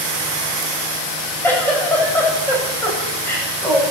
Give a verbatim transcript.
(no speech)